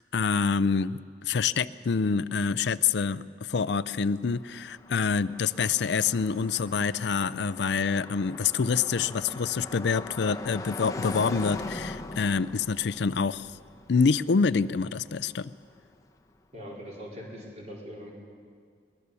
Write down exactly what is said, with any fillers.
ähm, versteckten äh, Schätze vor Ort finden, äh, das beste Essen und so weiter, äh, weil ähm, das touristisch, was touristisch bewerbt wird, äh, bewor beworben wird, äh, ist natürlich dann auch nicht unbedingt immer das Beste. Ja, okay, das Authentischste dafür, ne?